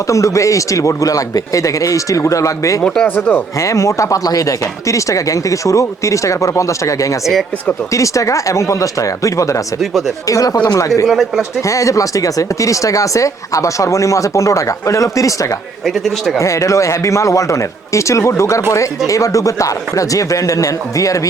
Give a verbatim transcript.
প্রথম ঢুকবে এই স্টিল বোর্ডগুলো লাগবে। এই দেখেন এই স্টিলগুলো লাগবে। মোটা আছে তো? হ্যাঁ মোটা পাতলা। এই দেখেন তিরিশ টাকা গ্যাং থেকে শুরু, তিরিশ টাকার পরে পঞ্চাশ টাকা গ্যাং আছে। এক পিস কত? তিরিশ টাকা এবং পঞ্চাশ টাকা দুই পদের আছে। দুই পদের এগুলো প্রথম লাগবে। এগুলো নাই প্লাস্টিক? হ্যাঁ এই যে প্লাস্টিক আছে। তিরিশ টাকা আছে, আবার সর্বনিম্ন আছে পনেরো টাকা। এটা হলো তিরিশ টাকা। এটা তিরিশ টাকা। হ্যাঁ এটা হলো হেভি মাল ওয়ালটনের। স্টিল বোর্ড ঢোকার পরে এবার ঢুকবে তার। এটা যে ব্র্যান্ডের নেন ভিআরবি